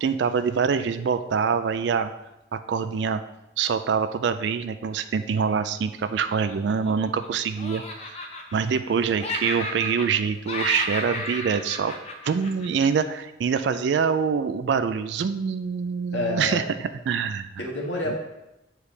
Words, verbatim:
tentava de várias vezes, botava, aí a, a cordinha soltava toda vez, né? Quando você tenta enrolar assim, ficava escorregando, eu nunca conseguia. Mas depois, aí que eu peguei o jeito, oxe, era direto, só vum, e ainda, ainda fazia o, o barulho, zum. É, eu demorei